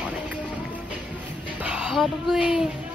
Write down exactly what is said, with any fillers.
on it. Probably